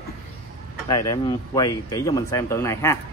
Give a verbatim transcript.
Đây để em quay kỹ cho mình xem tượng này ha.